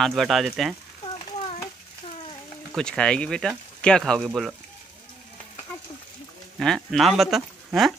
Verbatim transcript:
हाथ बटा देते हैं। कुछ खाएगी बेटा? क्या खाओगे बोलो? हैं? नाम बता। हैं?